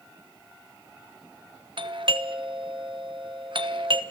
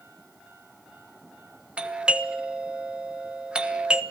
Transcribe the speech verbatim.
(no speech)